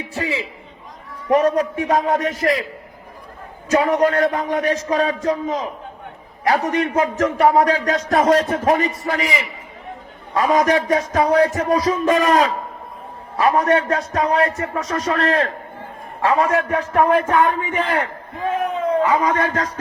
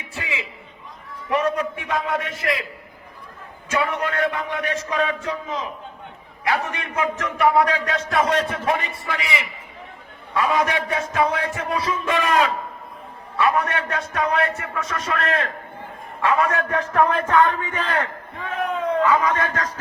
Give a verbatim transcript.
পরবর্তী বাংলাদেশে জনগণের বাংলাদেশ করার জন্য এতদিন পর্যন্ত আমাদের দেশটা হয়েছে ধনিক শ্রেণীর, আমাদের দেশটা হয়েছে বসুন্ধরার, আমাদের দেশটা হয়েছে প্রশাসনের, আমাদের দেশটা হয়েছে আর্মিদের, আমাদের দেশটা